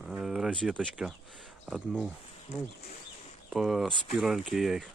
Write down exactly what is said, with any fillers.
розеточка одну, ну, по спиральке я их